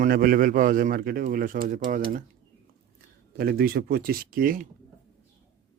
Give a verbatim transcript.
Available পাওয়া যায় মার্কেটে, ওগুলো সহজে পাওয়া যায় না। তাহলে দুইশো পঁচিশ কে